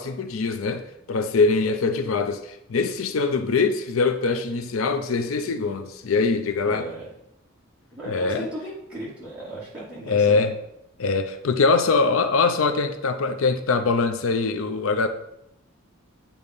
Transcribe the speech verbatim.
cinco dias, né, para serem efetivadas. Nesse sistema do Briggs, fizeram o teste inicial de dezesseis segundos. E aí, diga lá. É, mas é tudo em cripto, né? Eu acho que é a tendência. É, é, porque olha só, olha só quem é que está quem é que tá bolando isso aí, o H